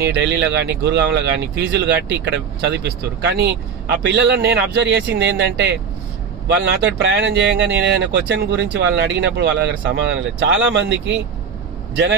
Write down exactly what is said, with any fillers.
ఢిల్లీలో కానీ గురుగాంలో కానీ ఫీజులు కట్టి ఇక్కడ చదివిస్తారు. కానీ ఆ పిల్లలను నేను అబ్జర్వ్ చేసింది ఏంటంటే వాళ్ళు నాతో ప్రయాణం చేయంగా నేను ఏదైనా క్వశ్చన్ గురించి వాళ్ళని అడిగినప్పుడు వాళ్ళ దగ్గర సమాధానం లేదు. చాలా మందికి జన